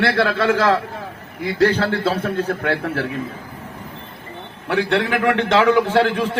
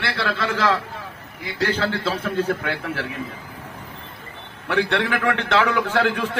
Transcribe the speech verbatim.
అనేక రకాలుగా ఈ దేశాన్ని ధ్వంసం చేసే ప్రయత్నం జరిగింది. మరి జరిగినటువంటి దాడులు ఒకసారి చూస్తే